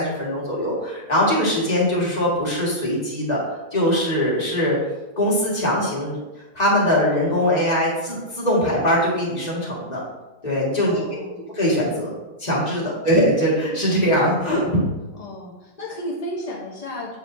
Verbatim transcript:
三十分钟左右。然后这个时间就是说不是随机的，就是是公司强行他们的人工 AI 自自动排班儿就给你生成的。对，就你你不可以选择，强制的，对，就是这样儿。哦，那可以分享一下